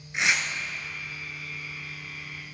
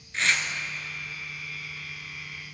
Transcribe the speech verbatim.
(no speech)